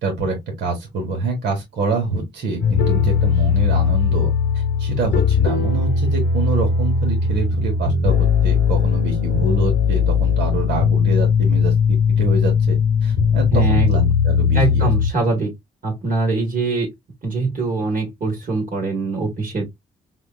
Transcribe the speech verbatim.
একটার পর একটা কাজ করব। হ্যাঁ, কাজ করা হচ্ছে কিন্তু যে একটা মনের আনন্দ সেটা হচ্ছে না। মনে হচ্ছে যে কোন রকম খালি ঠেলে-ঠুলে কাজটা হচ্ছে। কখনো বেশি ভুল হচ্ছে, তখন তো আরো রাগ উঠে যাচ্ছে, মেজাজ খিটখিটে হয়ে যাচ্ছে। অ্যা তখন হ্যাঁ, ক্লান্তিটা আরো বেশি একদম আসছে। স্বাভাবিক। আপনার এই যে যেহেতু অনেক পরিশ্রম করেন অফিসে